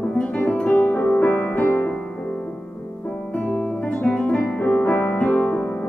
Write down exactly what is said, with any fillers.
(no speech)